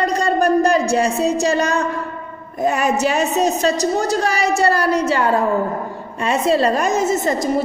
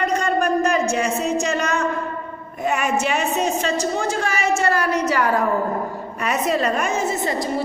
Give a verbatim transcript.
कर बंदर जैसे चला जैसे सचमुच गाय चराने जा रहा हो, ऐसे लगा जैसे सचमुच